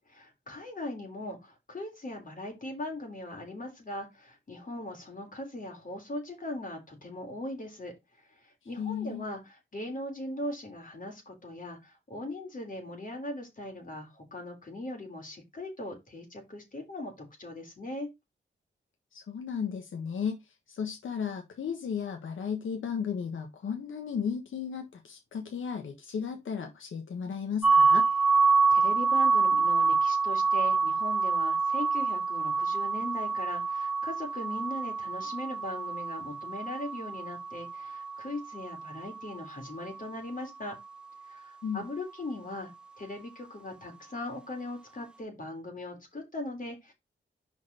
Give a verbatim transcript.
海外にもクイズやバラエティ番組はありますが、日本はその数や放送時間がとても多いです。日へえ、本では芸能人同士が話すことや大人数で盛り上がるスタイルが他の国よりもしっかりと定着しているのも特徴ですね。そうなんですね。そしたらクイズやバラエティ番組がこんなに人気になったきっかけや歴史があったら教えてもらえますか？テレビ番組の歴史として日本ではせんきゅうひゃくろくじゅうねんだいから家族みんなで楽しめる番組が求められるようになってクイズやバラエティの始まりとなりました。うん、バブル期にはテレビ局がたくさんお金を使って番組を作ったので